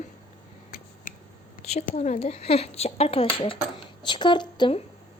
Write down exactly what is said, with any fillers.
Çık lan hadi. Heh, arkadaşlar çıkarttım.